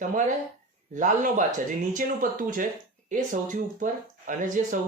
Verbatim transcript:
તમારે લાલનો બાદ છે, જે નીચેનું પત્તું છે એ સૌથી ઉપર અને જે સૌ